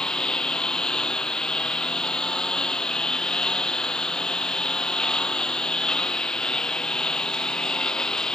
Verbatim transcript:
(no speech)